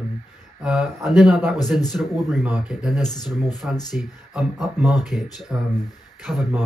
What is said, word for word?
Uh, and then that, that was in the sort of ordinary market. Then there's the sort of more fancy um, upmarket um, covered market.